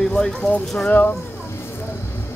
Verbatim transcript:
The light bulbs are out.